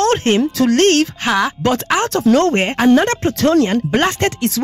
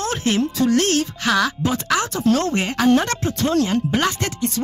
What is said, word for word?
told him to leave her, but out of nowhere, another Plutonian blasted his